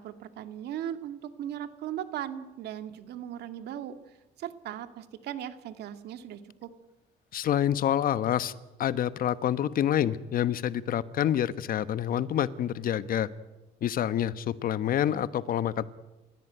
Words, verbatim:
dapur pertanian untuk menyerap kelembapan dan juga mengurangi bau, serta pastikan ya ventilasinya sudah cukup. Selain soal alas, ada perlakuan rutin lain yang bisa diterapkan biar kesehatan hewan tuh makin terjaga. Misalnya suplemen atau pola makan.